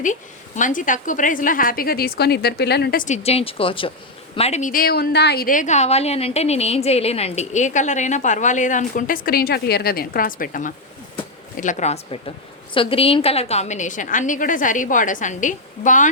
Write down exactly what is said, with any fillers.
ఇది మంచి తక్కువ ప్రైస్లో హ్యాపీగా తీసుకొని ఇద్దరు పిల్లలు ఉంటే స్టిచ్ చేయించుకోవచ్చు. మేడం ఇదే ఉందా, ఇదే కావాలి అని అంటే నేను ఏం చేయలేనండి. ఏ కలర్ అయినా పర్వాలేదు అనుకుంటే స్క్రీన్ షాట్ క్లియర్గా క్రాస్ పెట్టమ్మా, ఇట్లా క్రాస్ పెట్టు. సో గ్రీన్ కలర్ కాంబినేషన్ అన్నీ కూడా జరీ బార్డర్స్ అండి. బాగుంటుంది.